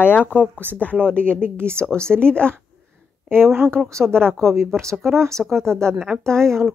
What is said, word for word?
ayaa koobku saddex loo dhigay dhigiisa oo saliid ah ee waxaan kala ku soo daraa koob iyo bar sokor ah sokorta hadaad nacab tahay